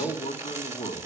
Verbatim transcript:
worker in the world.